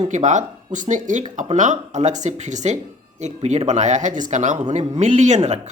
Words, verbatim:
के बाद उसने एक अपना अलग से फिर से एक पीरियड बनाया है जिसका नाम उन्होंने मिलियन रखा।